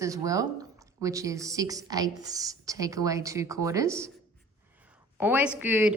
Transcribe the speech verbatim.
as well, which is six eighths take away two quarters. Always good